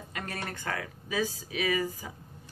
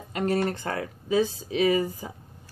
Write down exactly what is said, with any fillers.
I'm getting excited. This is